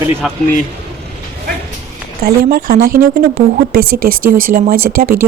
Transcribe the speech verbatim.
কালি আমাৰ খানাখিনিও কিন্তু বহুত বেছি টেষ্টি হৈছিলে। মই যেতিয়া ভিডিঅ'